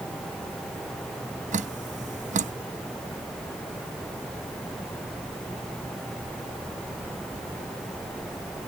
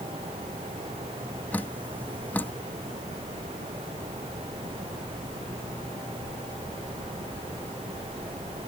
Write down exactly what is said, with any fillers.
(no speech)